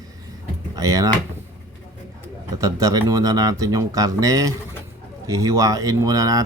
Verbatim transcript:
Ayan na. Tatadarin muna natin yung karne. Hihiwain muna natin.